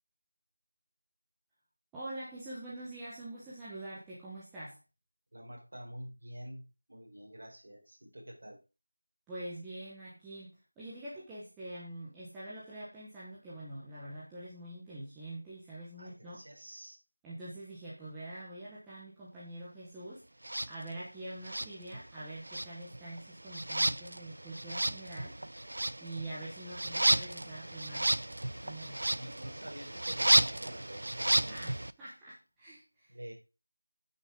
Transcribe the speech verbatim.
Hola Jesús, buenos días, un gusto saludarte, ¿cómo estás? Hola Marta, muy bien, muy bien, gracias. ¿Y tú qué tal? Pues bien, aquí. Oye, fíjate que este, mm, estaba el otro día pensando que, bueno, la verdad tú eres muy inteligente y sabes Ay, mucho. gracias. Entonces dije, pues voy a, voy a retar a mi compañero Jesús a ver aquí a una trivia, a ver qué tal están esos conocimientos de cultura general y a ver si no tengo que regresar a primaria. ¿Cómo ves? No, no sabía que te gustaba, pero, pero Ah, bien. Eh,